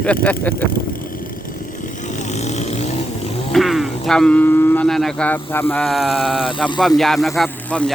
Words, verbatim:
ทำนั่นนะครับทำทำป้อมยามนะครับป้อมยาม